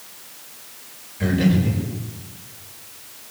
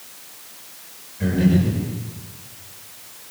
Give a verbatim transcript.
Everything.